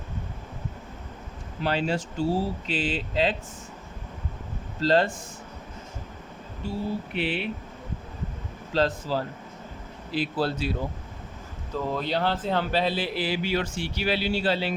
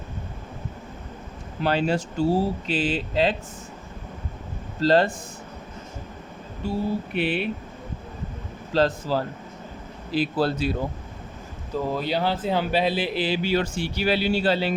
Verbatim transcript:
Minus two के x plus two के plus one equal zero. तो यहाँ से हम पहले ए बी और सी की वैल्यू निकालेंगे।